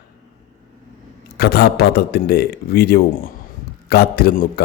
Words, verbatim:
കഥാപാത്രത്തിൻ്റെ വീര്യവും കാത്തിരുന്നു